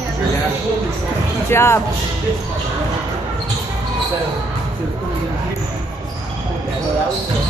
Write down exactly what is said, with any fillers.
Good job. So,